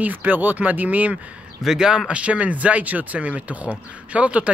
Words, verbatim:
ניב פירות מדהימים, וגם השמן זית שיוצא ממתוכו. שאל אותו,